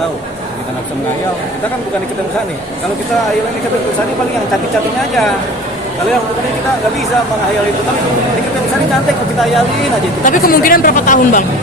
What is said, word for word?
Tahu kita nafsu mengayal, kita kan bukan ikutan usaha nih. Kalau kita yang ikutan usaha ini paling yang cantik-cantiknya aja. Kalau yang bukannya kita nggak bisa menghayal itu, tapi ikutan usaha ini cantik kalau kita hayalin aja itu. Tapi kemungkinan berapa tahun bang?